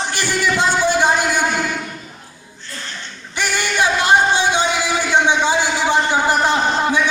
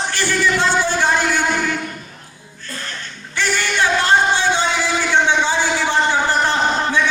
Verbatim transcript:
किसी के पास कोई गाड़ी नहीं थी, किसी के पास कोई गाड़ी नहीं थी। जब मैं गाड़ी की बात करता था, मैं